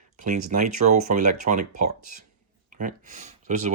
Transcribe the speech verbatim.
Cleans nitro from electronic parts. Right? So this is what